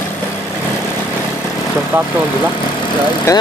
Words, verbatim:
Jam satu lah.